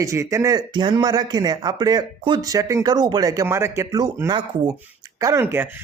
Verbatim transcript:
છે તેને ધ્યાનમાં રાખીને આપણે ખુદ સેટિંગ કરવું પડે કે મારે કેટલું નાખવું, કારણ કે